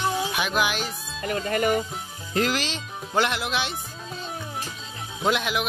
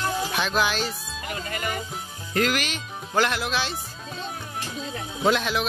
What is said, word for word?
Hi guys. Hello hello. हिवी बोला hello guys. बोला hello.